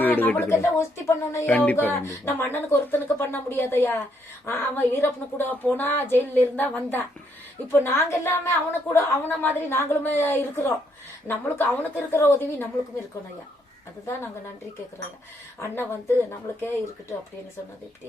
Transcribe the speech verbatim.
நம்மளுக்கு ஒஸ்தி பண்ணணும். நம்ம அண்ணனுக்கு ஒருத்தனுக்கு பண்ண முடியாதையா. அவன் வீரப்பனு கூட போனா ஜெயில இருந்தா வந்தான். இப்ப நாங்க எல்லாமே அவனு கூட அவன மாதிரி நாங்களுமே இருக்கிறோம். நம்மளுக்கு அவனுக்கு இருக்கிற உதவி நம்மளுக்குமே இருக்கணும் ஐயா. அதுதான் நாங்க நன்றி கேட்கிறோம். அண்ணன் வந்து நம்மளுக்கே இருக்கட்டும் அப்படின்னு சொன்னது இப்படி